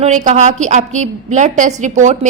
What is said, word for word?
उन्होंने कहा कि आपकी ब्लड टेस्ट रिपोर्ट में